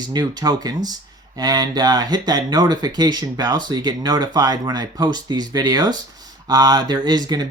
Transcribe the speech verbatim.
new tokens, and uh, hit that notification bell so you get notified when I post these videos. Uh, there is going to